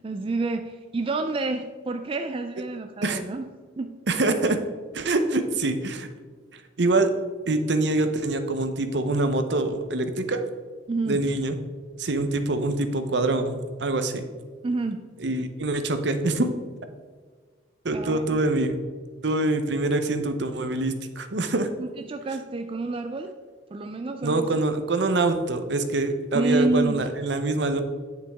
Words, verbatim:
Así de, ¿y dónde? ¿Por qué? Así bien enojado, ¿no? Sí. Igual y tenía, yo tenía como un tipo, una moto eléctrica de Ujú, niño. Sí, un tipo, un tipo cuadrón, algo así. ujú. Y, y me choqué. Tu- tu- Tuve mi, tuve mi primer accidente automovilístico. ¿Con qué chocaste? ¿Con un árbol? Por lo menos algo No, con así. un, con un auto. Es que había igual una, Mm, en la misma,